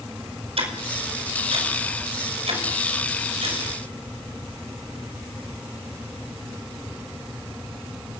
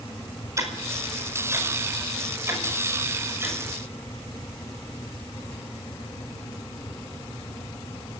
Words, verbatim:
(no speech)